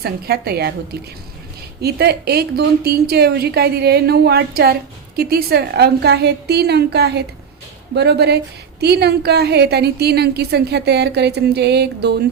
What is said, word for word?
संख्या तयार होतील. इथं एक दोन तीनच्या ऐवजी काय दिले आहे, नऊ आठ चार. किती स अंक आहेत, तीन अंक आहेत. बरोबर आहे, तीन अंक आहेत आणि तीन अंकी संख्या तयार करायचं म्हणजे एक दोन